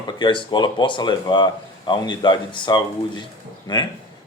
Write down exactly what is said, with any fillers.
para que a escola possa levar a unidade de saúde, né?